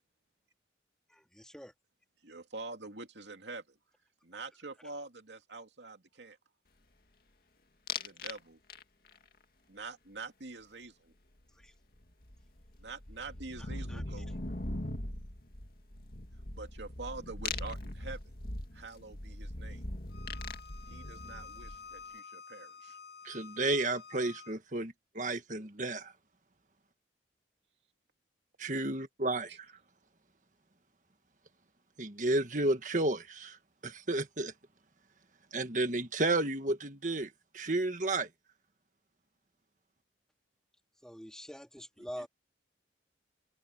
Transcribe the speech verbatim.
Yes, sir. Your Father which is in heaven, not your father that's outside the camp, the devil, not not the Azazel, not not the Azazel goat, but your Father which art in heaven, hallowed be his name. He does not wish that you should perish. Today I place before you life and death. Choose life. He gives you a choice. And then he tells you what to do. Choose life. So he shed his blood